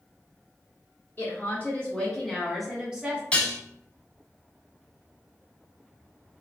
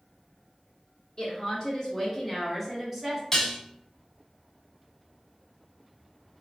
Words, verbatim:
It haunted his waking hours and obsessed